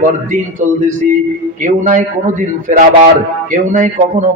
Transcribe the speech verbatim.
পর দিন চলতেছি, কেউ নাই কোনোদিন ফেরাবার, কেউ নাই কখনো